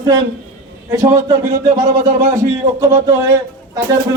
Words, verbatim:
এই সমস্ত বিরুদ্ধে বারো বাজারবাসী ঐক্যবদ্ধ হয়ে তাদের